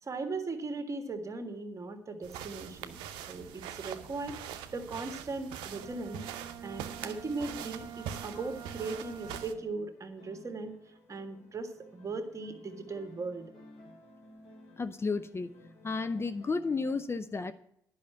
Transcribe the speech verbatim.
Cybersecurity is a journey, not the destination. So it's required the constant vigilance, and ultimately it's about creating a secure and resilient and trustworthy digital world. Absolutely. And the good news is that